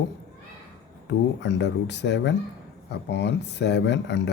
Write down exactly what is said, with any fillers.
to under root seven upon seven under